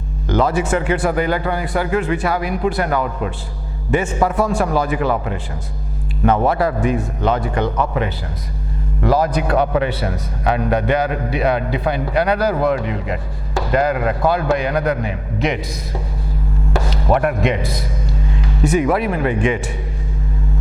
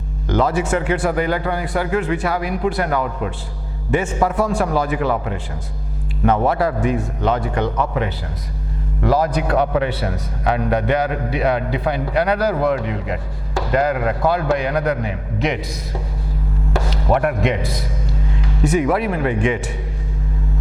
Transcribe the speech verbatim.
Logic circuits are the electronic circuits which have inputs and outputs. They perform some logical operations. Now what are these logical operations? Logic operations, and uh, they are de uh, defined, another word you will get. They are called by another name, gates. What are gates? You see, what do you mean by gate?